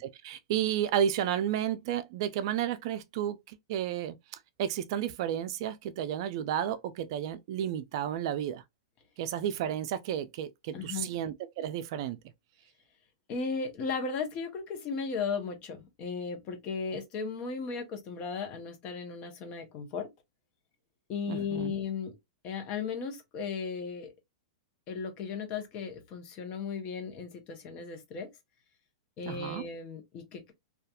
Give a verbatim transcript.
Y adicionalmente, ¿de qué manera crees tú que existan diferencias que te hayan ayudado o que te hayan limitado en la vida? Que esas diferencias que que que tú Ajá. sientes que eres diferente. Eh, la verdad es que yo creo que sí me ha ayudado mucho, eh, porque estoy muy, muy acostumbrada a no estar en una zona de confort. Ujú, Y, mm, eh, al menos, eh, eh, lo que yo he notado es que funciono muy bien en situaciones de estrés, ajá, em, y que